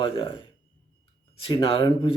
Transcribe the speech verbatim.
পাওয়া যায়। শ্রী নারায়ণ পুজো